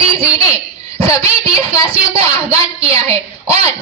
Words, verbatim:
मोदी जी ने सभी देशवासियों को आह्वान किया है और